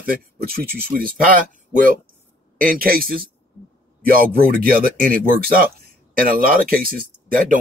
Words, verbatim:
but treat you sweet as pie. Well, in cases, y'all grow together and it works out. In a lot of cases, that don't